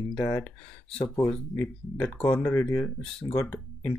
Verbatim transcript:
that suppose if that corner radius got in